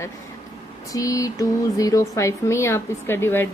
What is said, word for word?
three to zero five में आप इसका डिवाइड